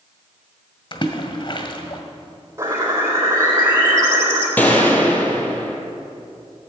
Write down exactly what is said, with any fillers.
(no speech)